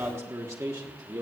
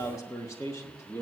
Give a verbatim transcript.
Salisbury stations.